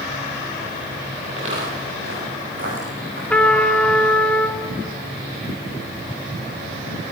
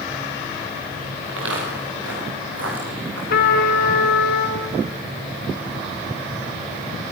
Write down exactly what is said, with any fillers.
(no speech)